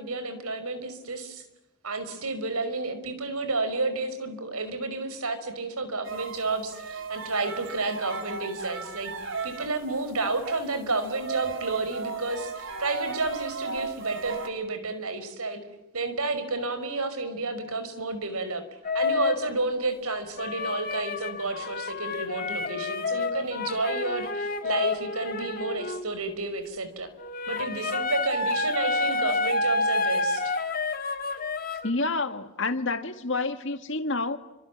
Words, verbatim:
Indian employment is just unstable. I mean, people would earlier days would go, everybody would start sitting for government jobs and try to crack government exams. Like, people have moved out from that government job glory because private jobs used to give better pay, better lifestyle. The entire economy of India becomes more developed, and you also don't get transferred in all kinds of god-forsaken remote locations. So you can enjoy your life, you can be more explorative, et cetera. But if this is the condition, I feel government jobs are best. Yeah, and that is why if you see now,